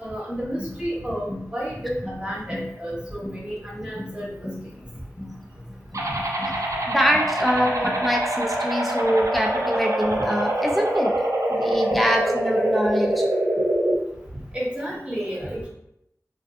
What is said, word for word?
Uh, and the mystery of why it is abandoned, uh, so many unanswered questions. That's uh, what makes history so captivating, uh, isn't it? The gaps in our knowledge. Exactly.